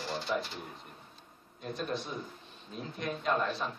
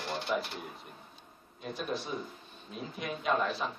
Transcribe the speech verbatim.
我再去，因为这个是明天要来上课。